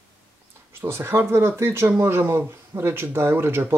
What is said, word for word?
Što se hardvera tiče, možemo reći da je uređaj